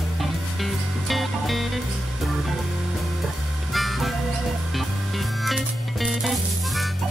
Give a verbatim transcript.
(no speech)